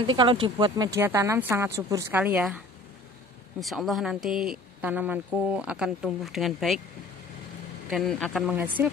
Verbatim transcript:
Nanti kalau dibuat media tanam sangat subur sekali ya. Insya Allah nanti tanamanku akan tumbuh dengan baik dan akan menghasilkan